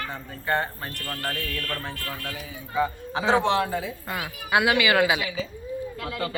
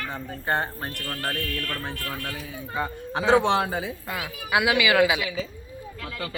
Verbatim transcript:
అంత ఇంకా మంచిగా ఉండాలి, వీళ్ళు కూడా మంచిగా ఉండాలి, ఇంకా అందరూ బాగుండాలి, అందరూ మీరు ఉండాలి మొత్తం.